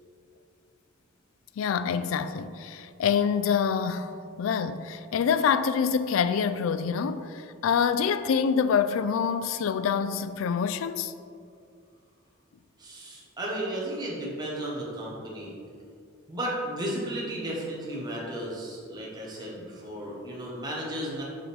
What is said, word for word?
Yeah, exactly. And uh, well, another factor is the career growth, you know. Uh, do you think the work from home slow down the promotions? I mean, I think it depends on the company, but visibility definitely matters. Like I said before, you know, managers